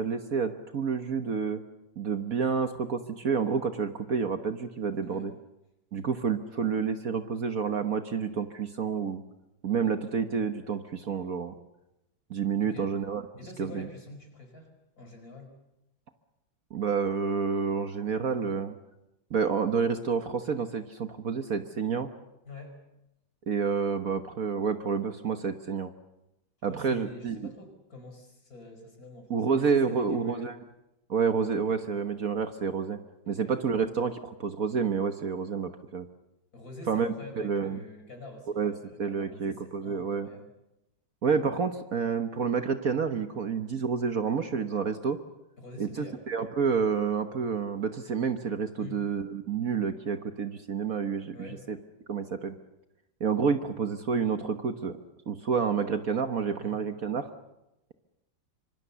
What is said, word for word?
laisser à tout le jus de de bien se reconstituer. En gros, quand tu vas le couper, il y aura pas de jus qui va déborder. Du coup, faut le, faut le laisser reposer genre la moitié du temps de cuisson ou, ou même la totalité du temps de cuisson, genre dix minutes en Ok. général, Et toi, dix c'est quinze quoi la minutes. cuisson que tu préfères en général? Bah, euh, en général, euh, bah, en- dans les restaurants français, dans celles qui sont proposées, ça va être saignant. Ouais. Et euh, bah, après, euh, ouais, pour le bœuf, moi, ça va être saignant. Moi, Après, je, c'est, je sais pas si- trop comment ça, ça se nomme en ou français, mais rosé, c'est ro- ou rosé. médium rare. Ouais, rosé, ouais, c'est medium rare, c'est rosé. Mais c'est pas tous les restaurants qui proposent rosé, mais ouais, c'est rosé ma préférée. Rosé, Enfin, c'est même si incroyable. c'est Avec le, le, le canard aussi, ouais, si le c'est le canard qui rosé, est c'est composé, ouais. incroyable. Ouais, par contre, euh, pour le magret de canard, ils, con- ils disent rosé. Genre, moi, je suis allé dans un resto, Rosé, et c'est tu sais, meilleur. c'était un peu, euh, un peu, euh, bah, tu sais, c'est même, c'est le resto Hmm. de nul qui est à côté du cinéma, U G, Ouais. U G C, comment il s'appelle. Et en gros, ils proposaient soit une entrecôte, ou soit un magret de canard. Moi, j'ai pris magret de canard.